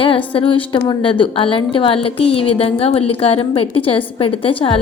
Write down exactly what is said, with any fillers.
అస్సలు ఇష్టం ఉండదు. అలాంటి వాళ్ళకి ఈ విధంగా ఉల్లికారం పెట్టి చేసి పెడితే చాలా